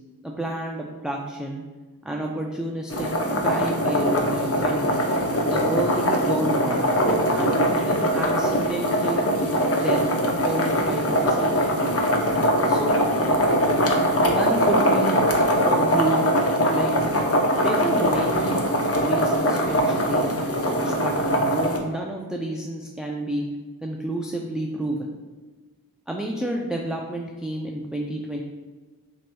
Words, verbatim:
a planned production, an opportunistic time-based vendor, a working bond, and an accidental death followed by insanity. So one could be conclude like there are many reasons to explain divorce, but no, none of the reasons can be conclusively proven. A major development came in twenty twenty